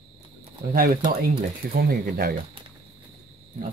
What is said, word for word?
No, it's not English. There's one thing I can tell you.